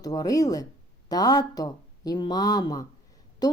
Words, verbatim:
створили тато і мама.